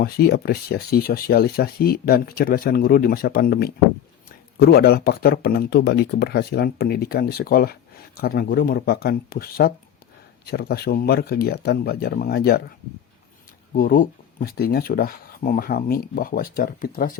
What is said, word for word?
Promosi, apresiasi, sosialisasi, dan kecerdasan guru di masa pandemi. Guru adalah faktor penentu bagi keberhasilan pendidikan di sekolah, karena guru merupakan pusat serta sumber kegiatan belajar mengajar. Guru mestinya sudah memahami bahwa secara fitrah